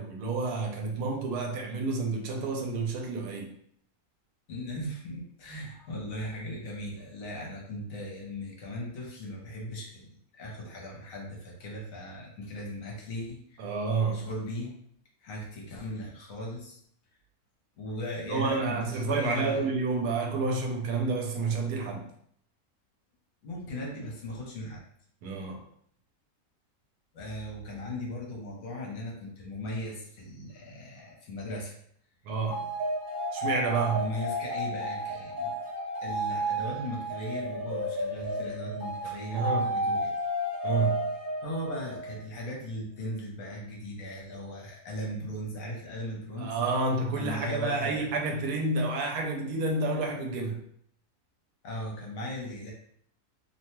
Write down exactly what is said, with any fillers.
اللي هو كانت مامته بقى تعمل له سندوتشات، هو سندوتشات لؤي. والله حاجة جميلة. لا أنا كنت يعني كمان طفل ما بحبش آخد حاجة من حد فكده، فكنت لازم أكلي اه وشربي حاجتي كاملة خالص. هو ويعني انا بالنسبة هسرفايف عليها طول لي اليوم بقى، اكل واشرب الكلام ده، بس مش هدي لحد. ممكن أدي بس ما أخدش من حد. اه. آه، وكان عندي برضو موضوع إن أنا كنت مميز في ال- آه، في المدرسة. اه. اشمعنى بقى؟ مميز كإيه بقى ك- يعني الأدوات المكتبية، بابا شغال في الأدوات المكتبية اه. ووالدته كده. اه. هو بقى كانت الحاجات اللي بتنزل بقى الجديدة، اللي هو قلم برونز، عارف القلم البرونز اه انت كان كل حاجه معايا بقى، اي برضو. حاجه ترند او اي حاجه جديده انت اول واحد بتجيبها. اه كان معايا الإقلام